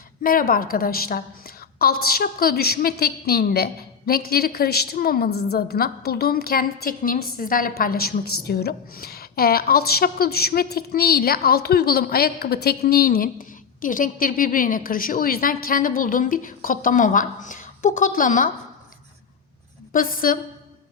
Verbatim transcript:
Merhaba arkadaşlar. Altı şapkalı düşme tekniğinde renkleri karıştırmamanız adına bulduğum kendi tekniğimi sizlerle paylaşmak istiyorum. E, altı şapkalı düşme tekniği ile altı uygulama ayakkabı tekniğinin renkleri birbirine karışıyor. O yüzden kendi bulduğum bir kodlama var. Bu kodlama basım,